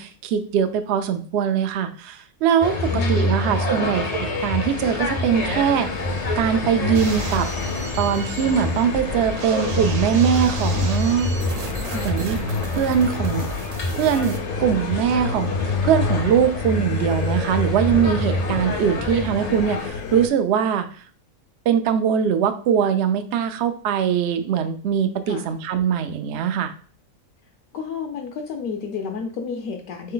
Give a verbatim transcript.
คิดเยอะไปพอสมควรเลยค่ะแล้วปกติอะค่ะส่วนใหญ่เหตุการณ์ที่เจอก็จะเป็นแค่การไปยิมกับตอนที่เหมือนต้องไปเจอเป็นกลุ่มแม่ๆของเหมือนเพื่อนของเพื่อนกลุ่มแม่ของเพื่อนของลูกคุณอย่างเดียวไหมคะหรือว่ายังมีเหตุการณ์อื่นที่ทำให้คุณเนี่ยรู้สึกว่าเป็นกังวลหรือว่ากลัวยังไม่กล้าเข้าไปเหมือนมีปฏิค่ะ สัมพันธ์ใหม่อย่างเงี้ยค่ะก็มันก็จะมีจริงๆแล้วมันก็มีเหตุการณ์ที่